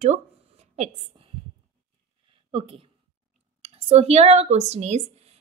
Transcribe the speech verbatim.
to x. Okay. So here our question is,